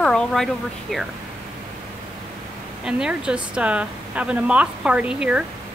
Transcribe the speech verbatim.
girl right over here. And they're just uh, having a moth party here.